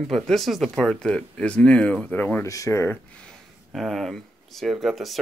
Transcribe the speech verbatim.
But this is the part that is new that I wanted to share. Um, see, I've got the